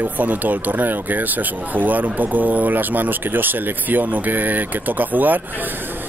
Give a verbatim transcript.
Jugando todo el torneo, que es eso, jugar un poco las manos que yo selecciono que, que toca jugar,